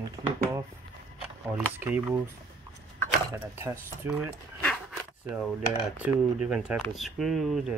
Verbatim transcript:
Clip off all these cables that attach to it. So there are two different types of screws.